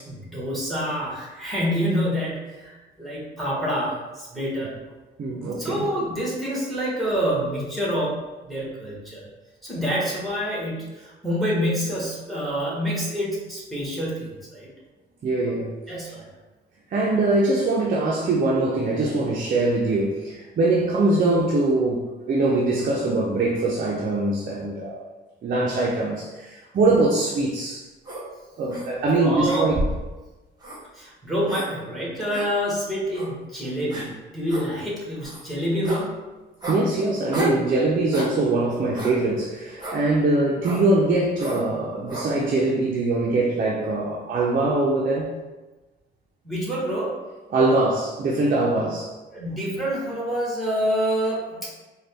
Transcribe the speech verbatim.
Dosa, and you know that like papada is better. Hmm, okay. So these things like a mixture of their culture. So that's why it Mumbai makes us uh, makes it special things, right? Yeah, yeah. That's why. And uh, I just wanted to ask you one more thing. I just want to share with you. When it comes down to, you know, we discussed about breakfast items and uh, lunch items. What about sweets? Uh, I mean, this Uh, point. bro, my favorite uh, sweet is jalebi. Do you like jalebi, bro? Yes, yes. I mean, jalebi is also one of my favorites. And uh, do you all get, uh, beside jalebi, do you all get like uh, alwa over there? Which one, bro? Alwas, different alwas. Different was uh,